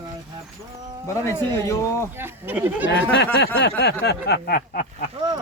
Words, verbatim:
บ่ต้องไปซื้ออยู่